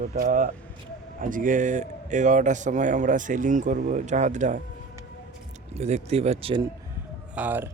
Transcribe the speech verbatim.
ওটা আজকে এগারোটার সময় আমরা সেলিং করব জাহাজটা, তো দেখতেই পাচ্ছেন। আর